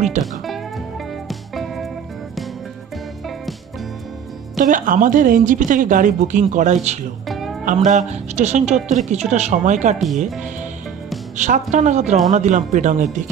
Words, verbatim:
কুড়ি টাকা। তবে আমাদের এনজিপি থেকে গাড়ি বুকিং করাই ছিল। আমরা স্টেশন চত্বরে কিছুটা সময় কাটিয়ে সাতটা নাগাদ রওনা দিলাম পেডংয়ের দিকে।